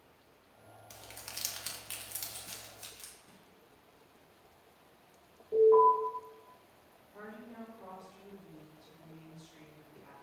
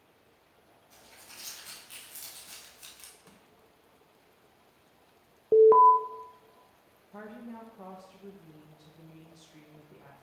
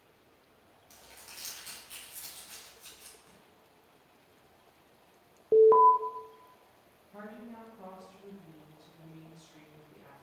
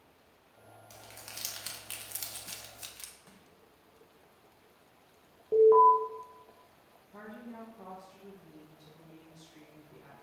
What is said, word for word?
Parking now crossed to review to the main street of the